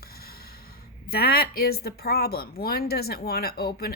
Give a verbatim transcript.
That is the problem. One doesn't want to open